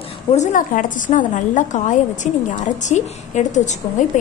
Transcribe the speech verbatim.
ஒரிஜினலாக கிடச்சிச்சின்னா அதை நல்லா காய வச்சு நீங்கள் அரைச்சி எடுத்து வச்சுக்கோங்க. இப்போ